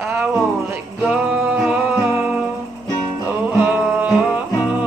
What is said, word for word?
I won't let go.